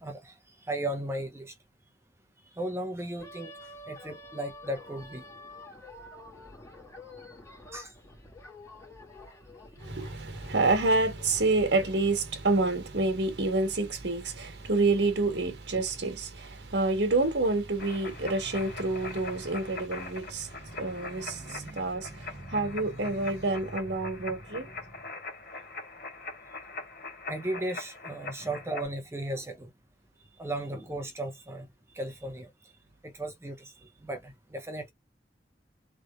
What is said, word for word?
are high on my list. How long do you think a trip like that would be? I had say at least a month, maybe even six weeks to really do it justice. Uh, you don't want to be rushing through those incredible vis- uh, vistas. Have you ever done a long road trip? I did a sh- uh, shorter one a few years ago along the coast of uh, California. It was beautiful, but definitely